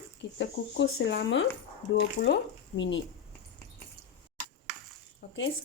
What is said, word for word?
Kita kukus selama dua puluh minit. Okey.